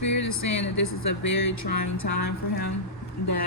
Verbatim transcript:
Spirit is saying that this is a very trying time for him, that